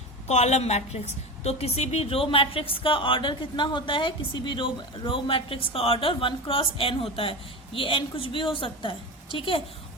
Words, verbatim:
Column matrix. तो किसी भी रो मैट्रिक्स का ऑर्डर कितना होता है, किसी भी रो रो मैट्रिक्स का ऑर्डर वन क्रॉस एन होता है। ये एन कुछ भी हो सकता है, ठीक है।